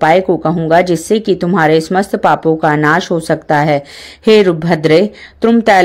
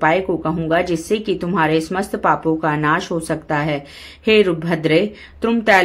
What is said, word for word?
उपाय को कहूंगा जिससे कि तुम्हारे समस्त पापों का नाश हो सकता है। हे रुभद्रे, तुम